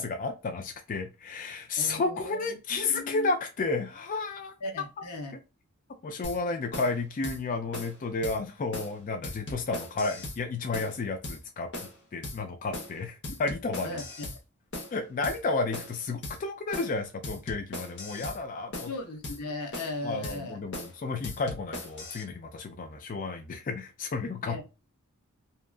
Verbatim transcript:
があったらしくて、そこに気づけなくて、はぁ、もうしょうがないんで帰り急にあのネットであのなんだジェットスターの辛いいや一番安いやつ使ってなの買って成田まで成田まで行くとすごく遠くなるじゃないですか、東京駅まで。もう嫌だなと思って。そうですね、えーまあ、もうでもその日に帰ってこないと次の日また仕事なんでしょうがないんでそれを買って。